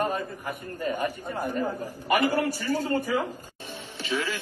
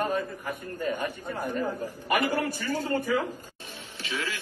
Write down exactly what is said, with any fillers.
이렇게 가시는데 아 찍지 마세요. 아니 그럼 질문도 못해요? 죄를